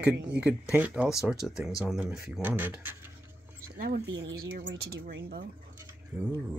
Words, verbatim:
You could, you could paint all sorts of things on them if you wanted. So that would be an easier way to do rainbow. Ooh.